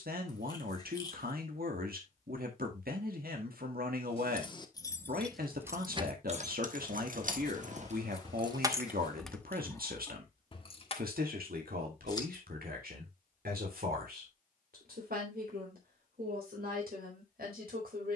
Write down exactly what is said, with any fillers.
then one or two kind words would have prevented him from running away. Bright as the prospect of circus life appeared, we have always regarded the prison system, facetiously called police protection, as a farce. To find Wiglund, who was the knight to him, and he took the